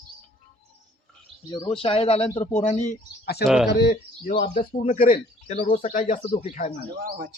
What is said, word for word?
म्हणजे रोज शाळेत आल्यानंतर पोरांनी अशा प्रकारे जेव्हा अभ्यास पूर्ण करेल त्याला रोज सकाळी जास्त धोके खायला